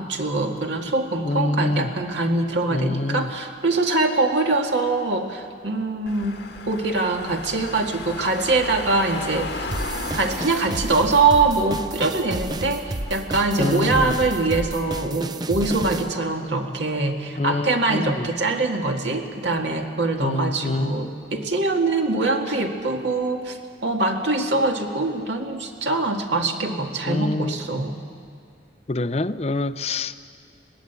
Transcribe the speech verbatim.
죽 그런 소금 콩까지 약간 간이 들어가야 되니까 음. 그래서 잘 버무려서 음 고기랑 같이 해가지고 가지에다가 이제 가지 그냥 같이 넣어서 뭐 끓여도 되는데 약간 이제 모양을 위해서 오이소박이처럼 그렇게 음. 앞에만 이렇게 자르는 거지. 그 다음에 그거를 넣어가지고 찌면은 모양도 예쁘고 어 맛도 있어가지고 나는 진짜 맛있게 잘 먹고 있어. 그래? 어,